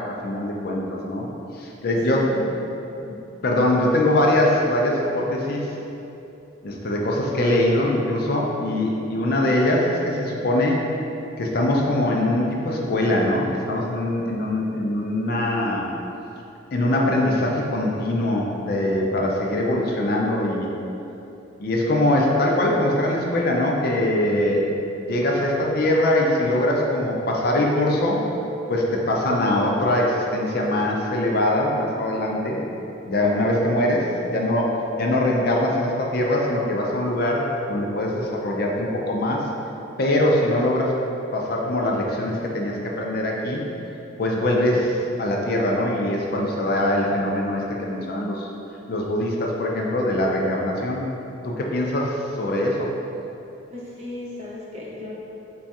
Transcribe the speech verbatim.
al final de cuentas, ¿no? Eh, yo, perdón, yo tengo varias, varias hipótesis, este, de cosas que he leído incluso, y, y una de ellas es que se supone que estamos como en un tipo de escuela, ¿no? Que estamos en, un, en, un, en una, en un aprendizaje continuo de, para seguir evolucionando y, y es como, es tal cual como estar en la escuela, ¿no? Que llegas a esta tierra y si logras como pasar el curso, pues te pasan a otra existencia más elevada, más adelante. Ya una vez que mueres, ya no, ya no reencarnas en esta tierra, sino que vas a un lugar donde puedes desarrollarte un poco más, pero si no logras pasar como las lecciones que tenías que aprender aquí, pues vuelves a la tierra, ¿no? Y es cuando se da el fenómeno este que mencionan los, los budistas, por ejemplo, de la reencarnación. ¿Tú qué piensas sobre eso?